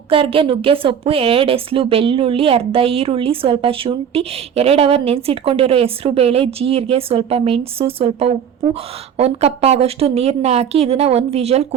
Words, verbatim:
ಕುಕ್ಕರ್ಗೆ ನುಗ್ಗೆ ಸೊಪ್ಪು, ಎರಡು ಎಸ್ಲು ಬೆಳ್ಳುಳ್ಳಿ, ಅರ್ಧ ಈರುಳ್ಳಿ, ಸ್ವಲ್ಪ ಶುಂಠಿ, ಎರಡು ಅವರ್ ನೆನೆಸಿಟ್ಕೊಂಡಿರೋ ಹೆಸರು ಬೇಳೆ, ಜೀರಿಗೆ, ಸ್ವಲ್ಪ ಮೆಣಸು, ಸ್ವಲ್ಪ ಉಪ್ಪು, ಒಂದು ಕಪ್ ಆಗೋಷ್ಟು ನೀರನ್ನ ಹಾಕಿ ಇದನ್ನು ಒಂದು ವಿಷಲ್